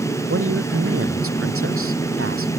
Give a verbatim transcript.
"What are your commands, princess?" asked